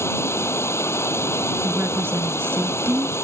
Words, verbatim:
represents safety,